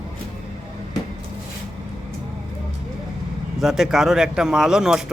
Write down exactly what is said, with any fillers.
যাতে কারোর একটা মালও নষ্ট